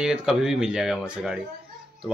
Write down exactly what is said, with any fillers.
तो कभी भी मिल जाएगा मुझसे गाड़ी।